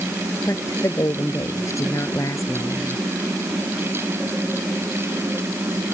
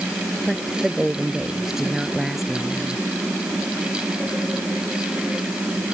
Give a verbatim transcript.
But the golden days did not last long.